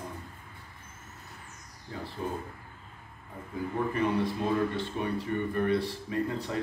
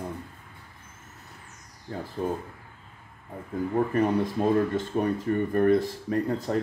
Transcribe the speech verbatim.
Um, yeah, so I've been working on this motor, just going through various maintenance items.